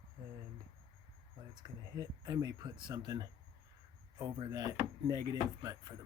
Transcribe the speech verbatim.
and when it's going to hit, I may put something over that negative, but for the